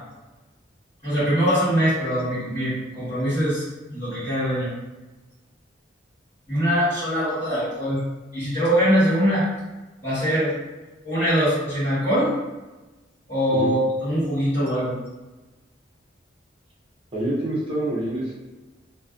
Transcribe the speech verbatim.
O sea, primero va a ser un mes, pero mi, mi compromiso es lo que queda del año. Una sola gota de alcohol. Y si tengo ganas de una, va a ser una de dos, sin alcohol o con un juguito o algo. Ayer sí me estaban oyendo.